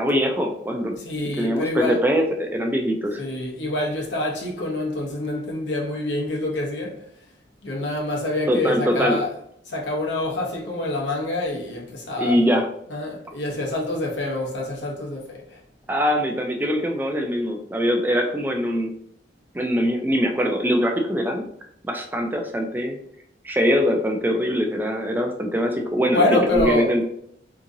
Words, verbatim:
viejo, cuando sí, teníamos igual, P S P eran viejitos. Sí, igual yo estaba chico, ¿no? Entonces no entendía muy bien qué es lo que hacía. Yo nada más sabía total, que sacaba, sacaba una hoja así como en la manga y empezaba. Y ya. Ajá, y hacía saltos de fe, me gustaba hacer saltos de fe. Ah, a mí también, yo creo que jugamos el mismo. Había, era como en un, en una, ni me acuerdo, los gráficos eran bastante, bastante feos, bastante horribles, era, era bastante básico. Bueno, bueno pero...